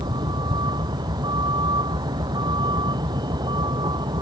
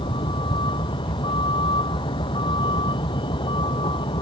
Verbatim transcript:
(no speech)